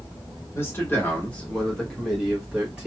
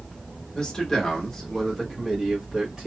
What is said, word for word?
Mister Downs, one of the committee of thirteen,